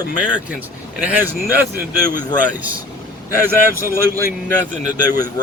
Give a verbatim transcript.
Americans, and it has nothing to do with race. It has absolutely nothing to do with race.